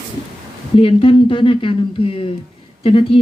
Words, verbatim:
เรียนท่านพนักงานอำเภอเจ้าหน้าที่